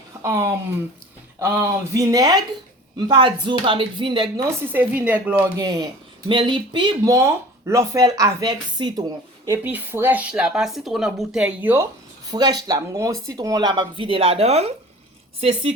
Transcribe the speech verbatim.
um, um, vinègre, m'pa di ou pa met vinègre non, si c'est vinègre lo gen. Mais li pi bon, lo fait avec citron. Et puis fraîche là, pas citron dans bouteille yo, fraîche là, mon citron là m'a vide la donne. C'est